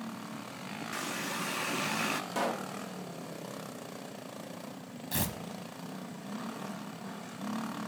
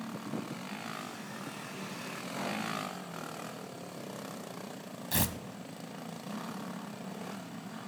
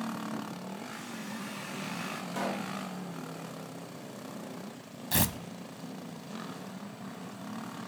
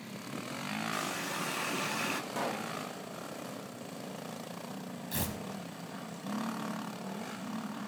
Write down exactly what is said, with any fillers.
(no speech)